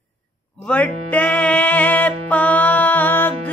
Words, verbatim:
ਵੱਡੇ